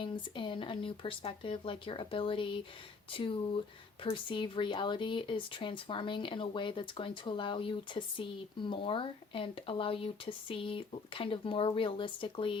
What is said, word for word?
things in a new perspective, like your ability to perceive reality is transforming in a way that's going to allow you to see more and allow you to see kind of more realistically